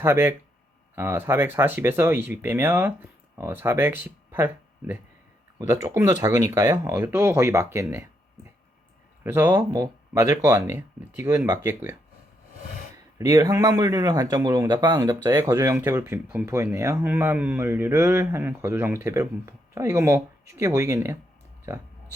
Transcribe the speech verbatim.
사백, 어, 사백사십에서 이십이 빼면 어, 사백십팔. 네. 보다 조금 더 작으니까요. 어, 또 거의 맞겠네. 네. 그래서 뭐 맞을 것 같네요. 딕은 맞겠고요. 리을 항만물률을 관점으로 응답한 응답자의 거조 형태를 분포했네요. 항만물률을 한 거조 형태별 분포. 자, 이거 뭐 쉽게 보이겠네요. 자,